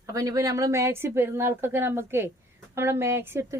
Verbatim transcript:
അപ്പം ഇനിയിപ്പോൾ നമ്മൾ മാക്സി പെരുന്നാൾക്കൊക്കെ നമുക്ക് നമ്മുടെ മാക്സി എടുത്ത്